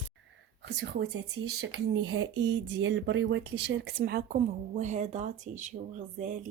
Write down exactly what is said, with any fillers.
خوتي خواتاتي الشكل النهائي ديال البريوات اللي شاركت معكم هو هذا، تيجيو غزالين